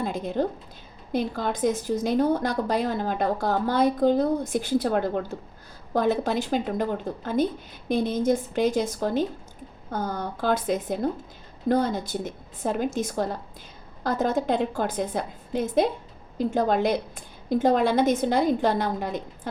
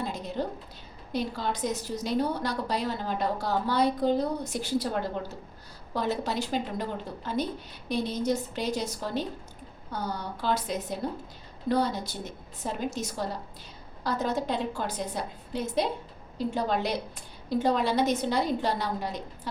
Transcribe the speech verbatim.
అని అడిగారు. నేను కార్డ్స్ వేసి చూసి నేను నాకు భయం అన్నమాట, ఒక అమాయకులు శిక్షించబడకూడదు, వాళ్ళకి పనిష్మెంట్ ఉండకూడదు అని నేను ఏంజెల్స్ ప్రే చేసుకొని కార్డ్స్ వేసాను. నో అని వచ్చింది, సర్వెంట్ తీసుకోవాలా. ఆ తర్వాత టెరెట్ కార్డ్స్ వేసా, వేస్తే ఇంట్లో వాళ్ళే ఇంట్లో వాళ్ళన్నా తీసుండాలి, ఇంట్లో అన్నా ఉండాలి.